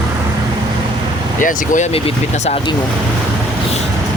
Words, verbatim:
Ayan, si kuya may bitbit na saging oh.